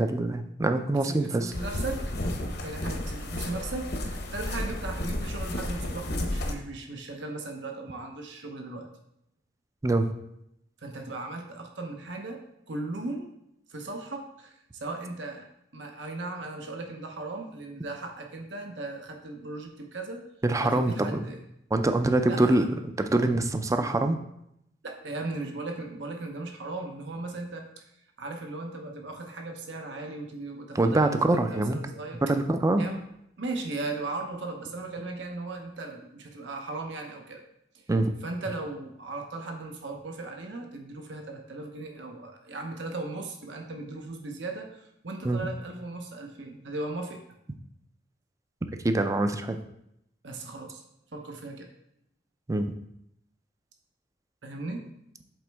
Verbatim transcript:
انا كنت وسيط بس نفسك نفسك ده الحاجه بتاعت الشغل بتاعت المسبق مش مش شغال مثلا دلوقتي او ما عندوش شغل دلوقتي نو فانت هتبقى عملت اكتر من حاجه كلهم في صالحك سواء انت ما اي نعم انا مش هقول لك ان ده حرام لان ده حقك انت انت خدت البروجكت بكذا الحرام طب وانت انت دلوقتي بتقول انت بتقول ان السمساره حرام لا يا ابني مش بقول لك بقول لك ان ده مش حرام ان هو مثلا انت عارف اللي هو انت بتبقى واخد حاجه بسعر عالي وتبيعها تكرار يعني ممكن تكرار اه ماشي يعني تبقى عرض وطلب بس انا بكلمك يعني ان هو انت مش هتبقى حرام يعني او كده فانت لو عرضتها لحد من صحابك وافق عليها تديله فيها ثلاثة آلاف جنيه او يا عم ثلاثة ونص يبقى انت مديله فلوس بزياده وانت طالع لك ألف ونص ألفين هتبقى موافق؟ اكيد انا ما عملتش حاجه بس خلاص فكر فيها كده فاهمني؟